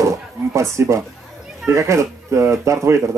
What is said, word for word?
Спасибо. И какая-то Дарт Вейдер, да?